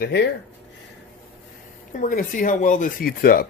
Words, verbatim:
the hair. And we're going to see how well this heats up.